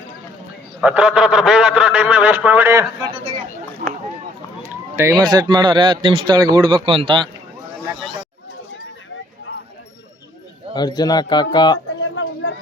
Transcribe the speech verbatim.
ಹತ್ರ ಹತ್ರ ಹತ್ರ ಬೇಗ ಹತ್ರ ಟೈಮ್ ವೇಸ್ಟ್ ಮಾಡಬೇಡಿ. ಟೈಮರ್ ಸೆಟ್ ಮಾಡೋರೆ ಹತ್ತು ನಿಮಿಷದೊಳಗೆ ಓಡಬೇಕು ಅಂತ. ಅರ್ಜುನ ಕಾಕ